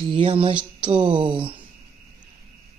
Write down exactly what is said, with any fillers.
Dia, mas tô